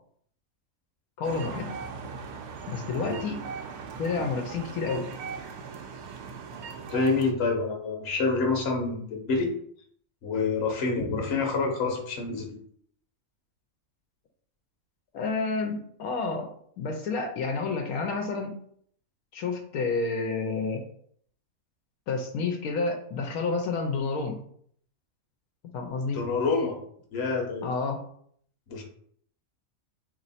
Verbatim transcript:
قولا واحدا. بس دلوقتي طلع منافسين كتير قوي. زي مين طيب؟ انا مش شايف غير مثلا ديمبلي ورافينيا ورافينيا خرج خلاص في الشامبيونز ليج. آه, اه بس لا يعني اقول لك، يعني انا مثلا شفت آه تصنيف كده دخلوا مثلا دوناروما، فاهم قصدي؟ دوناروما، يا ده اه ده